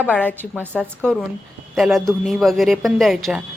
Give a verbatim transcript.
बाळाची मसाज करून त्याला धुनी वगैरे पण द्यायच्या.